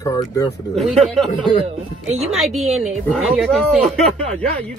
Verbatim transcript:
car definitely. We definitely will. And you might be in it if we have your so. consent. Yeah, you